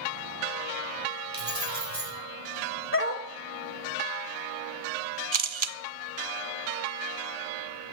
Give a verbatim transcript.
(no speech)